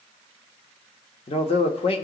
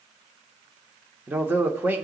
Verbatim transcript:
And although acquaintance